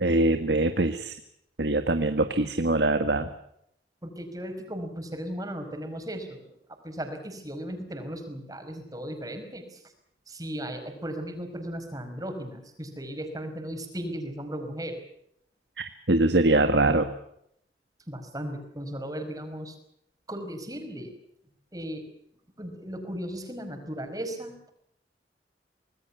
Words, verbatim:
Eh, ve, pues sería también loquísimo, la verdad. Porque hay que ver que como pues, seres humanos no tenemos eso, a pesar de que sí, obviamente tenemos los genitales y todo diferente. Sí, hay, por eso mismo hay personas tan andróginas, que usted directamente no distingue si es hombre o mujer. Eso sería raro. Bastante, con solo ver, digamos, con decirle. Eh, lo curioso es que la naturaleza